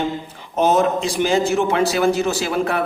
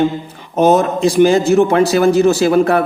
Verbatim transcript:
और इसमें zero point seven zero seven का